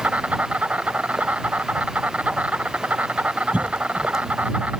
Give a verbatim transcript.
(no speech)